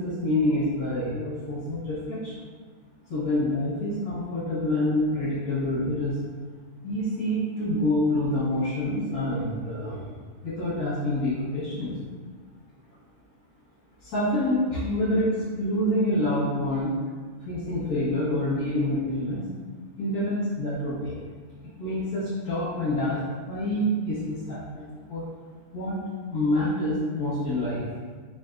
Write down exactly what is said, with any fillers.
Its meaning is the uh, force of reflection. So when life is comfortable and predictable, it is easy to go through the motions and um, without asking deeper questions. Suffering, whether it's losing a loved one, facing failure, or dealing with illness, endeavors that routine. It makes us stop and ask, why is this happening? Or what matters most in life?